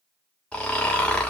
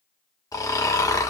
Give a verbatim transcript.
(no speech)